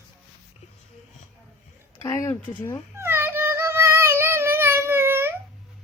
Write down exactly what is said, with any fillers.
काय करतो तू?